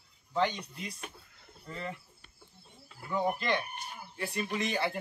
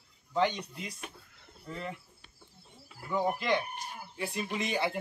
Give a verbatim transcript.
Why is this uh, bro? Okay, yeah, simply I can